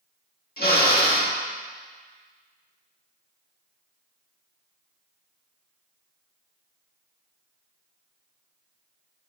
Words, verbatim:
(no speech)